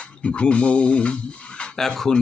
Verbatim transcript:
ঘুমো এখন।